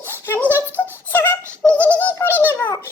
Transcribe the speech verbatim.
আমি আজকে সব নিজে নিজেই করে নেব।